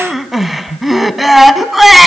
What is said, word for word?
(no speech)